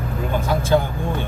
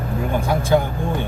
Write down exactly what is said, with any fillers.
물건 상차하고